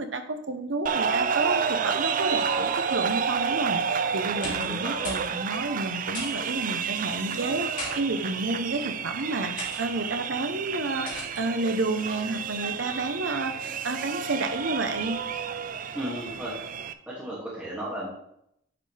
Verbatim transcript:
Người ta có phun thuốc người ta tốt, thực phẩm nó có đảm bảo chất lượng hay không á nha. Thì bây giờ mình bắt đầu mình nói là mình cũng nghĩ là mình sẽ hạn chế cái việc mình mua cái thực phẩm mà uh, người ta bán uh, uh, lề đường nè, hoặc là người ta bán uh, uh, bán xe đẩy như vậy. Ừ, nói chung là có thể nói là